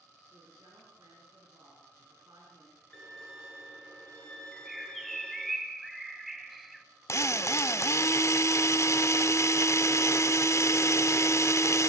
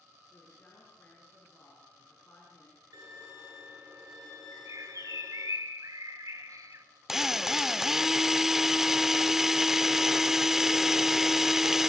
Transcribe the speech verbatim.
So the general parameters for the block is for five minutes.